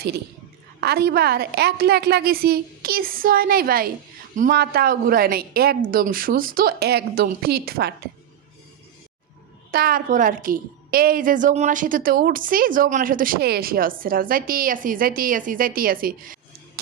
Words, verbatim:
ফিরি। আর এবার একলা একলা গেছি, কিচ্ছু হয় নাই ভাই, মাথাও ঘুরায় নাই, একদম সুস্থ, একদম ফিটফাট। তারপর আর কি, এই যে যমুনা সেতুতে উঠছি, যমুনা সেতু শেষই হচ্ছে না, যাইতেই আসি যাইতেই আসি যাইতেই আসি